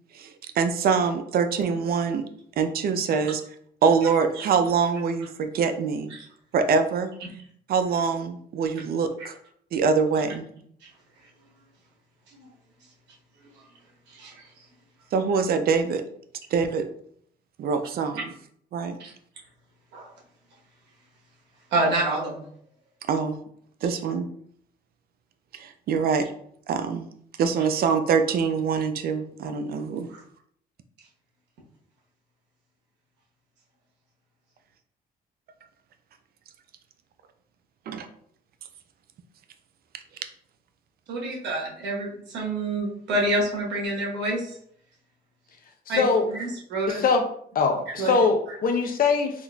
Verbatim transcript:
And Psalm thirteen, one and two says, O Lord, how long will you forget me? Forever? How long will you look the other way? So who is that? David. David wrote Psalm, right? Uh, not all of them. Oh, this one. You're right. Um, this one is Psalm thirteen, one and two. I don't know who. What do you thought? Ever, somebody else want to bring in their voice? So, so, oh, so when you say